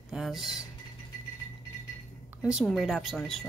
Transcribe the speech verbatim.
It has, there's some weird apps on his phone.